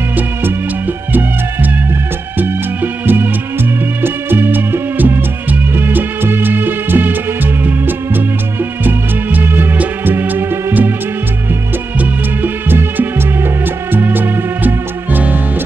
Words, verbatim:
(no speech)